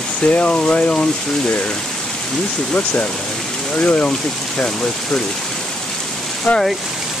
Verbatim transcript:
Sail right on through there. At least it looks that way. I really don't think you can, but it's pretty. Alright.